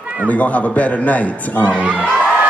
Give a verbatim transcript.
and we're gonna have a better night. Um,